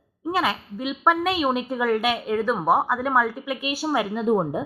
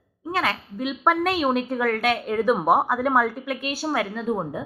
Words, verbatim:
ഇങ്ങനെ വിൽപ്പന്ന യൂണിറ്റുകളുടെ എഴുതുമ്പോൾ അതിൽ മൾട്ടിപ്ലിക്കേഷൻ വരുന്നത് കൊണ്ട്